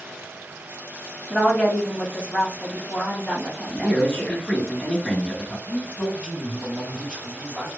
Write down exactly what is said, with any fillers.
And all again, even with this wrathful before I'm done with him. Here, it should be free from any fringe of the company.